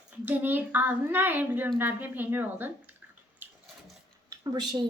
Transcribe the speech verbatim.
Deneyip ağzımdan yiyebiliyorum derken peynir oldu. Bu şey